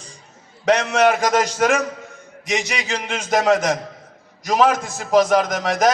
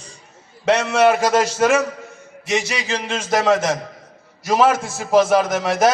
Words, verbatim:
Ben ve arkadaşlarım gece gündüz demeden, cumartesi pazar demeden